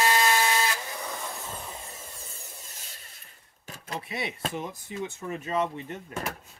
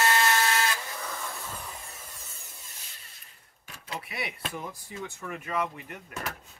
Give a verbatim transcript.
Okay, so let's see what sort of job we did there.